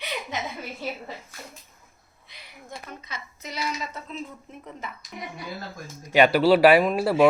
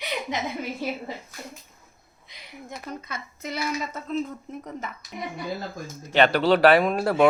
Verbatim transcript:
দাদা ভিডিও করছে। যখন খাচ্ছিলাম আমরা তখন ভূতনি কোন দাও এতগুলো ডায়মন্ড নিতে